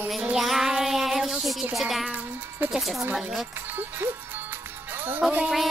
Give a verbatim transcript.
Yeah, I'll shoot you down with just one look. Okay.